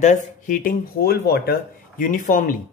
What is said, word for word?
thus heating whole water uniformly.